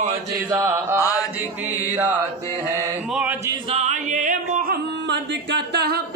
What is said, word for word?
मौजिज़ा आज की रात है, मौजिज़ा ये मोहम्मद का तहक़ीक़